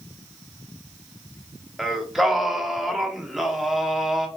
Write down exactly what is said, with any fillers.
Gare Allah.